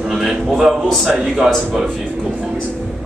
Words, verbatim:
I mean, although I will say you guys have got a few cool things.